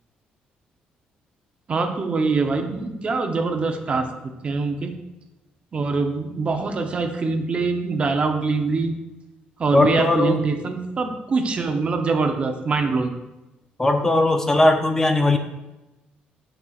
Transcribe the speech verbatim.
हाँ तो वही है भाई, क्या जबरदस्त टास्क होते हैं उनके। और बहुत अच्छा स्क्रीन प्ले, डायलॉग डिलीवरी और और वे तो ऑफ और वो प्रेजेंटेशन, सब कुछ मतलब जबरदस्त, माइंड ब्लोइंग। और तो और वो सलार टू भी आने वाली